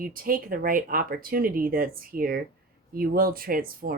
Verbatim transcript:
you take the right opportunity that's here, you will transform